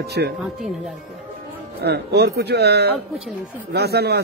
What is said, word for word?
अच्छा हाँ तीन हजार रुपया और कुछ और कुछ नहीं, राशन